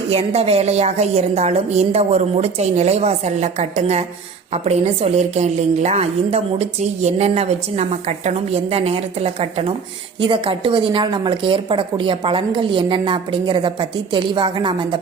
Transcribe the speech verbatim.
எந்த வேலையாக இருந்தாலும் இந்த ஒரு முடிச்சை நிலைவாசல்ல கட்டுங்க அப்படின்னு சொல்லியிருக்கேன் இல்லைங்களா. இந்த முடிச்சு என்னென்ன வச்சு நம்ம கட்டணும், எந்த நேரத்தில் கட்டணும், இதை கட்டுவதனால் நம்மளுக்கு ஏற்படக்கூடிய பலன்கள் என்னென்ன அப்படிங்கிறத பற்றி தெளிவாக நாம் இந்த